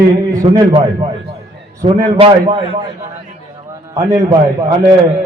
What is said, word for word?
સુનિલભાઈ સુનિલભાઈ અનિલભાઈ અને